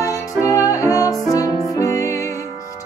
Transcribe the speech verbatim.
der ersten Pflicht.